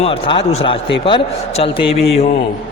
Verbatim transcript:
अर्थात उस रास्ते पर चलते भी हों।